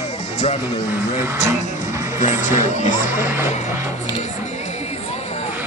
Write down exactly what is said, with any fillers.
Driving a red Jeep Grand Cherokee.